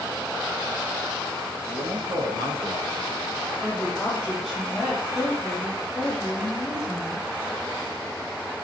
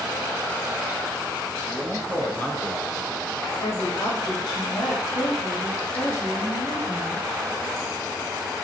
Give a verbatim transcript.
Every object in that equation has a meaning.